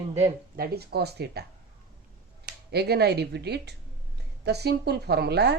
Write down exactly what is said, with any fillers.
and then that is cos theta. Again I repeat it, the simple formula